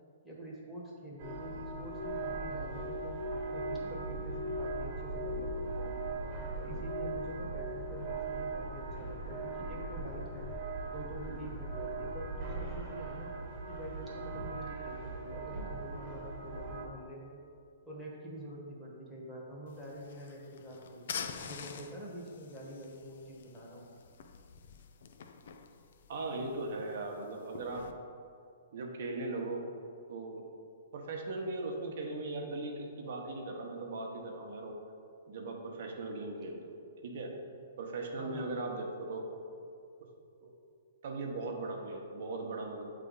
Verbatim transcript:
या फिर स्पोर्ट्स खेल रहे हो तो स्पोर्ट्स में काफ़ी ज़्यादा मतलब आपको फिजिकल फिटनेस भी काफ़ी अच्छे से डेवलप होता है। तो इसीलिए मुझे तो बैडमिंटन भी इसलिए काफ़ी अच्छा लगता है क्योंकि एक तो लाइट है, दो तो वो टीम वर्क होती है। बट दूसरी चीज़ ये है ना कि बैडमिंटन में कभी-कभी अगर धूल वगैरह खेल रहे हैं मोहल्ले में, तो नेट की भी ज़रूरत नहीं पड़ती कई बार, तो हम लोग डायरेक्ट बिना नेट के साथ खेलते हैं। जो नेट होता है ना बीच में जाली वाली, वो चीज़ बता रहा हूँ मैं। हाँ, ये तो है यार, मतलब अगर आप जब खेलने लगो तो प्रोफेशनल में और उसमें खेलने में यार, गली की बात ही नहीं कर रहा मैं, तो बात ही कर रहा हूँ यार वो जब आप प्रोफेशनल गेम खेलते हो, ठीक है। प्रोफेशनल हाँ में हाँ। अगर आप देखो तो उस, तब ये बहुत बड़ा प्ले बहुत बड़ा मतलब